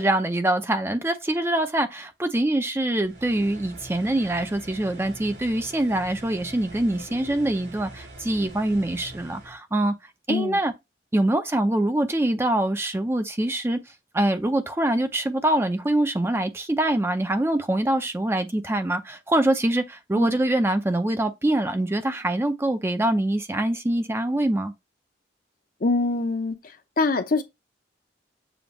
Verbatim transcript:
这样的一道菜呢？它其实这道菜不仅仅是对于以前的你来说，其实有段记忆，对于现在来说，也是你跟你先生的一段记忆，关于美食了。嗯，诶，嗯。那有没有想过，如果这一道食物其实，哎，如果突然就吃不到了，你会用什么来替代吗？你还会用同一道食物来替代吗？或者说其实如果这个越南粉的味道变了，你觉得它还能够给到你一些安心、一些安慰吗？嗯，那就是